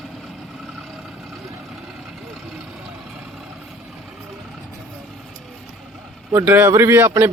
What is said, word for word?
ਉਹ ਡਰਾਈਵਰ ਵੀ ਆਪਣੇ